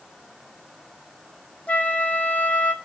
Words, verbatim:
(no speech)